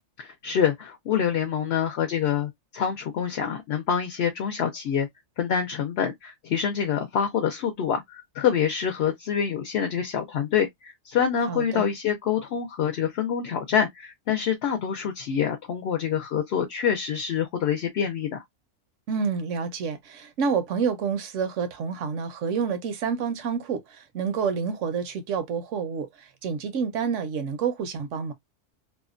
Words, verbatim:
是物流联盟呢和这个仓储共享啊，能帮一些中小企业分担成本，提升这个发货的速度啊，特别是和资源有限的这个小团队。虽然呢好的，会遇到一些沟通和这个分工挑战，但是大多数企业啊，通过这个合作，确实是获得了一些便利的。嗯，了解。那我朋友公司和同行呢合用了第三方仓库，能够灵活的去调拨货物，紧急订单呢也能够互相帮忙。